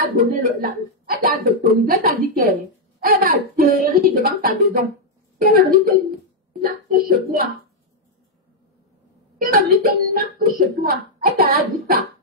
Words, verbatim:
a donné le, la, elle t'a autorisé, elle t'a dit qu'elle va atterrir devant ta maison. Elle va venir te naquer chez toi. Elle va venir te naquer chez toi. Elle t'a dit ça.